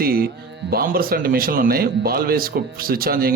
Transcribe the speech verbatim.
Bombers లాంటి మిషన్లు ఉన్నాయి. బాల్ వేసి స్విచ్ ఆన్